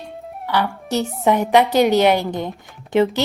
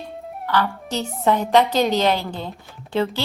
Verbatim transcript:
आपकी सहायता के लिए आएंगे, क्योंकि